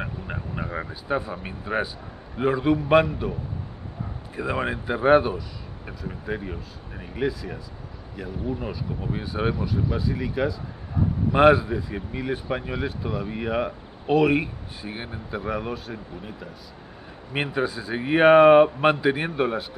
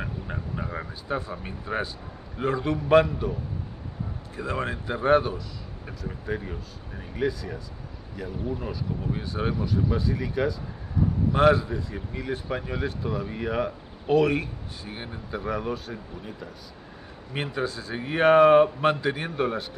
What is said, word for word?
una, una gran estafa. Mientras los de un bando quedaban enterrados en cementerios, en iglesias y algunos, como bien sabemos, en basílicas, más de cien mil españoles todavía hoy siguen enterrados en cunetas. Mientras se seguía manteniendo las